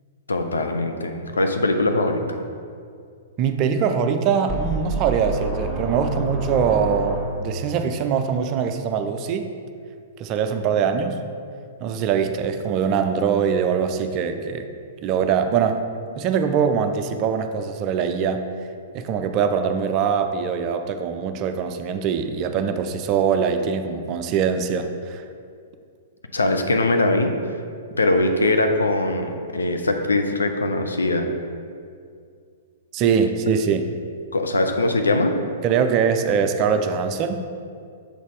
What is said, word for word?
Totalmente. ¿Cuál es su película favorita? Mi película favorita, mm, no sabría decirte, pero me gusta mucho, de ciencia ficción me gusta mucho una que se llama Lucy, que salió hace un par de años. No sé si la viste, es como de un androide o algo así que, que logra, bueno, siento que un poco como anticipaba unas cosas sobre la I A. Es como que puede aprender muy rápido y adopta como mucho el conocimiento y, y aprende por sí sola y tiene como conciencia. Sabes que no me la vi, pero vi que era con eh, esta actriz reconocida. Sí, sí, sí. Co- ¿Sabes cómo se llama? Creo que es eh, Scarlett Johansson.